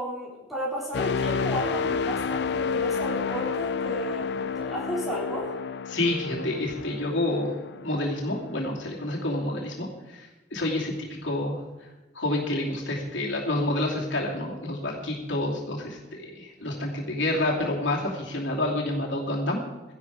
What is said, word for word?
Para pasar el tiempo, algo bastante interesante. ¿Haces algo? Sí, fíjate, este, yo hago modelismo, bueno, se le conoce como modelismo. Soy ese típico joven que le gusta este, la- los modelos a escala, ¿no? Los barquitos, los, este, los tanques de guerra, pero más aficionado a algo llamado Gundam.